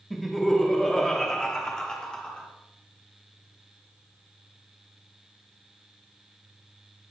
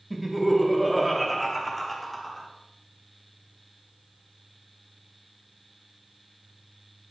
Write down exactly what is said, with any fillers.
(no speech)